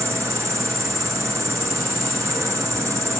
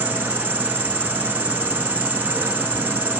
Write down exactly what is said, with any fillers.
(no speech)